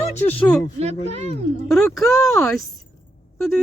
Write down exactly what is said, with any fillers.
Чи що? Напевно. Ракась.